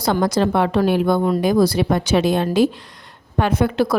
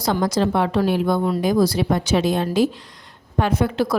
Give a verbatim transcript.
సంవత్సరం పాటు నిల్వ ఉండే ఉసిరి పచ్చడి అండి. పర్ఫెక్ట్